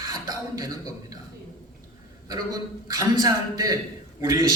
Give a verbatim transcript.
다 다운되는 겁니다. 여러분 감사할 때 우리의